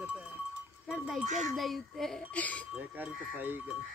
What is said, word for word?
करता है कर दाई कर दाई उते बेकार सफाई